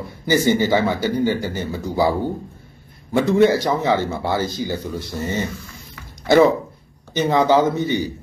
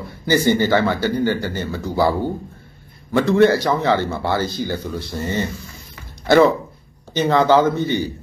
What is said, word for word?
နှစ်စဉ်နှစ်တိုင်းမှာတစ်နှစ်နဲ့တစ်နှစ်မတူပါဘူးမတူတဲ့အကြောင်းအရာတွေမှာဘာတွေရှိလဲဆိုလို့ရှိရင်အဲ့တော့အင်္ဂါသားသမီးတွေ